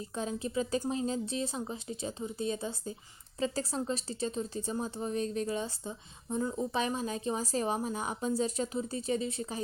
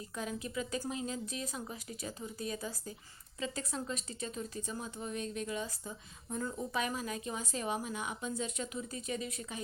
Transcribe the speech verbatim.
कारण की प्रत्येक महिन्यात जी संकष्टी चतुर्थी येत असते, प्रत्येक संकष्टी चतुर्थीचं महत्त्व वेगवेगळं असतं. म्हणून उपाय म्हणा किंवा सेवा म्हणा, आपण जर चतुर्थीच्या दिवशी काही